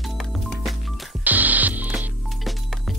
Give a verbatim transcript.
(no speech)